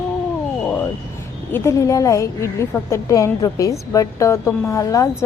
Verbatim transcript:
इथे लिहिलेलं आहे इडली फक्त टेन रुपीज, बट तुम्हाला